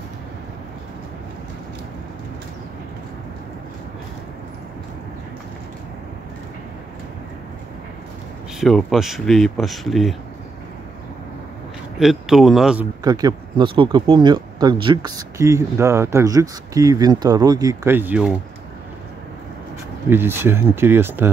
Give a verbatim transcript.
Все, пошли, пошли. Это у нас, как я, насколько помню, таджикский, да, таджикский винторогий козел. Видите, интересно.